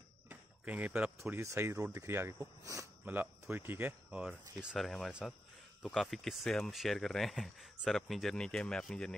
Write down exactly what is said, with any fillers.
कहीं कहीं पर अब थोड़ी सी सही रोड दिख रही है आगे को, मतलब थोड़ी ठीक है। और ये सर है हमारे साथ, तो काफ़ी किस्से हम शेयर कर रहे हैं सर अपनी जर्नी के, मैं अपनी जर्नी